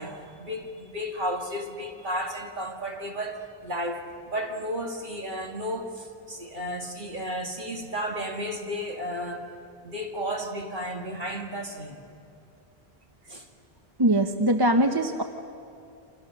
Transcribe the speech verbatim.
big big houses, big cars, and comfortable life, but no see uh, no see, uh, see, uh, sees the damage they uh, they cause behind behind the scene. Yes, the damages